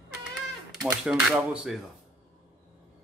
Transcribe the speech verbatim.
Mostrando para vocês, ó.